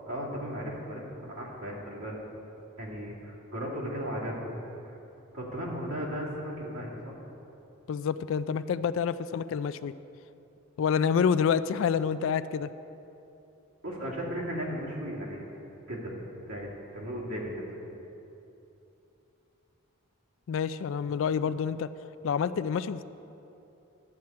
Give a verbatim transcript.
اه تمام عرفت بقى انا عارف خلي بالك يعني جربته قبل كده وعجبني. طب تمام هو ده ده السمك المقلي صح؟ بالظبط كده، انت محتاج بقى تعرف السمك المشوي، ولا نعمله دلوقتي حالا وانت قاعد كده؟ بص انا شايف ان احنا نعمل مشوي يعني جدا يعني تعمله قدامي كده. ماشي، انا من رايي برضو ان انت لو عملت المشوي